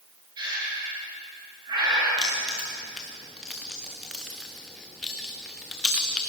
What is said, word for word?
(no speech)